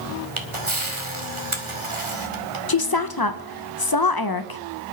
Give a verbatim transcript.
She sat up, saw Eric,